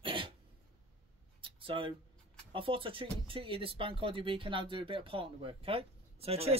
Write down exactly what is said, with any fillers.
So I thought I'd treat, treat you this bank holiday week and I'll do a bit of partner work, okay? So Correct. Cheers.